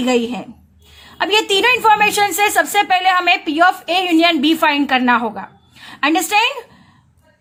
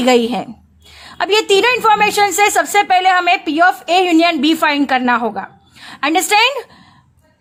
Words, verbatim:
गई है। अब ये तीनों इंफॉर्मेशन से सबसे पहले हमें P of A union B find करना होगा। अंडरस्टैंड?